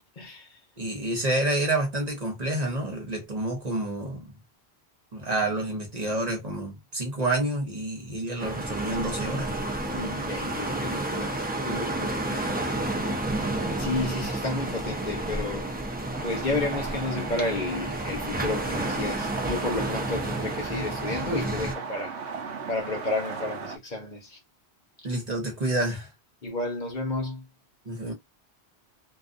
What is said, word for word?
Y esa era, era bastante compleja, ¿no? Le tomó como a los investigadores como cinco años y ella lo resolvió en doce horas. Sí, sí, sí, está muy potente, pero pues ya veremos qué nos depara el, el futuro, como decías. Yo por lo pronto tendré que seguir estudiando y te dejo para, para prepararme para mis exámenes. Listo, te cuidas. Igual nos vemos.